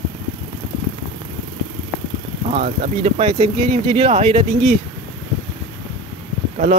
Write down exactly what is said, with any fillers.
ha, tapi depan S M K ni macam ni lah, air dah tinggi. Kalau